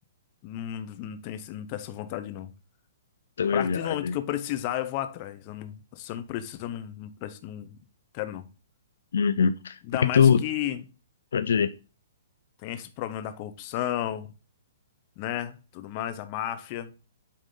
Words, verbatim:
Não, não tem, esse- não tem essa vontade, não. A Também partir do momento que viagem. eu precisar, eu vou atrás. Eu não- se eu não preciso, eu não, não, preciso- não quero, não. Uhum. Ainda Mas mais tu, que pode ir. tem esse problema da corrupção, né? Tudo mais, a máfia.